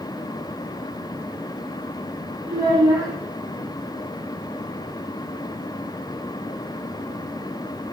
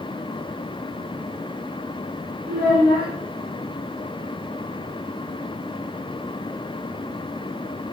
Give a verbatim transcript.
Mama.